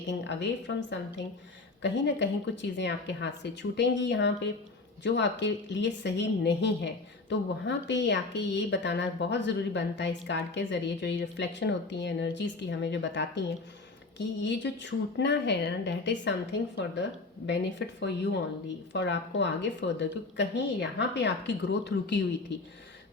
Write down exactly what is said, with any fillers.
Taking away from something, कहीं ना कहीं कुछ चीज़ें आपके हाथ से छूटेंगी यहाँ पे जो आपके लिए सही नहीं है। तो वहाँ पे आके ये बताना बहुत ज़रूरी बनता है इस कार्ड के ज़रिए, जो ये रिफ्लेक्शन होती हैं एनर्जीज़ की हमें जो बताती हैं कि ये जो छूटना है ना, that is something for the benefit for you only, for आपको आगे फर्दर, क्योंकि कहीं यहाँ पे आपकी ग्रोथ रुकी हुई थी।